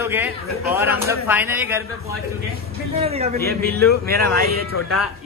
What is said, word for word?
और हम लोग फाइनली घर पे पहुंच चुके हैं। ये बिल्लू मेरा भाई है छोटा।